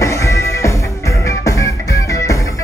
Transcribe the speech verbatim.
(no speech)